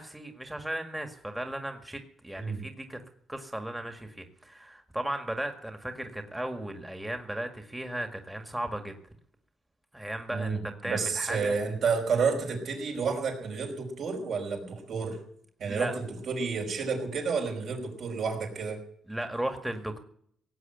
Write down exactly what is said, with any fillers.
نفسي مش عشان الناس، فده اللي انا مشيت يعني في، مم. دي كانت القصة اللي انا ماشي فيها. طبعا بدأت، انا فاكر كانت اول ايام بدأت فيها كانت ايام صعبة جدا، ايام بقى انت مم. بتعمل بس حاجة. آه، انت قررت تبتدي لوحدك من غير دكتور ولا بدكتور؟ يعني رحت لا الدكتور يرشدك وكده، ولا من غير دكتور لوحدك كده؟ لا رحت الدكتور.